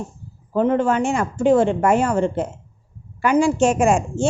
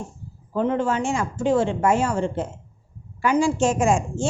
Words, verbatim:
கொன்னுடுவானேன்னு அப்படி ஒரு பயம் அவருக்கு. கண்ணன் கேட்குறார்,